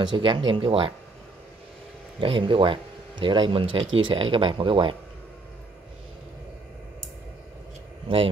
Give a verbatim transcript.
Mình sẽ gắn thêm cái quạt, gắn thêm cái quạt. Thì ở đây mình sẽ chia sẻ với các bạn một cái quạt. Đây